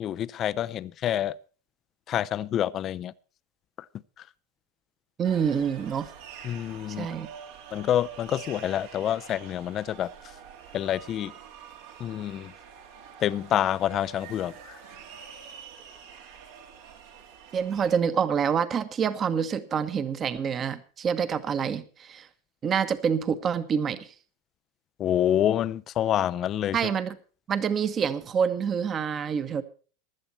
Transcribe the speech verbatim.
อยู่ที่ไทยก็เห็นแค่ทายช้างเผือกอะไรอย่างเงี้ย อืม ๆ เนาะ อืม ใช่ มันก็ มันก็สวยแหละ แต่ว่าแสงเหนือมันน่าจะแบบเป็นอะไรที่ อืม เต็มตากว่าทางช้างเผือก เจนพอจะนึกออกแล้วว่า ถ้าเทียบความรู้สึกตอนเห็นแสงเหนืออะ เทียบได้กับอะไร น่าจะเป็นพลุตอนปีใหม่ โอ้โฮ มันสว่างงั้นเลยใช่ ใช่ มัน มันจะมีเสียงคนฮือฮาอยู่แถว